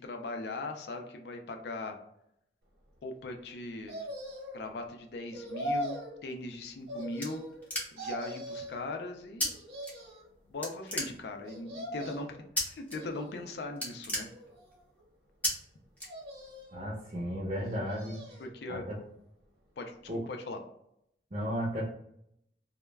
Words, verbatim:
trabalhar, sabe que vai pagar roupa de gravata de dez mil, tênis de cinco mil, viagem pros caras e bola pra frente, cara. E, e tenta, não, tenta não pensar nisso, né? Ah, sim, verdade. Porque. Até... Pode, desculpa, pode falar. Não, até